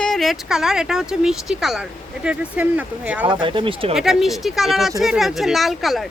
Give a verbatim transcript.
Red colour, এটা হচ্ছে মিষ্টি কালার। এটা এটা সেম না তো ভাই, আলাদা। এটা মিষ্টি কালার, এটা মিষ্টি কালার আছে, এটা হচ্ছে লাল কালার।